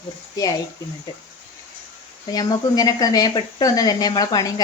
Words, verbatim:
വൃത്തിയായിരിക്കുന്നുണ്ട്. അപ്പം നമുക്കും ഇങ്ങനെയൊക്കെ വേ പെട്ടെന്ന് തന്നെ നമ്മളെ പണിയും